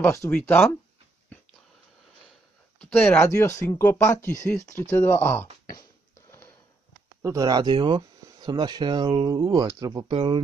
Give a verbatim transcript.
Vás tu vítám. Toto je rádio Synkopa tisíc třicet dva A. Toto rádio som našiel u elektropopelni.